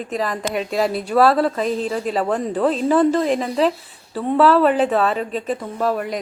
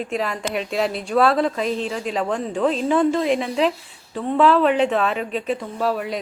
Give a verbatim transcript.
ಹೇಳ್ತೀರಾ ಅಂತ ಹೇಳ್ತೀರಾ, ನಿಜವಾಗಲೂ ಕೈ ಹೀರೋದಿಲ್ಲ. ಒಂದು ಇನ್ನೊಂದು ಏನಂದರೆ ತುಂಬ ಒಳ್ಳೆಯದು, ಆರೋಗ್ಯಕ್ಕೆ ತುಂಬ ಒಳ್ಳೆಯದು.